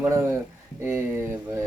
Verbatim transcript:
మనం ఈ